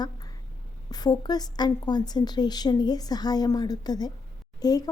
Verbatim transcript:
Focus and ಕಾನ್ಸಂಟ್ರೇಷನ್ಗೆ ಸಹಾಯ ಮಾಡುತ್ತದೆ. ಏಕ